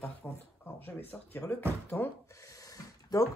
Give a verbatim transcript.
Par contre, alors je vais sortir le carton. Donc,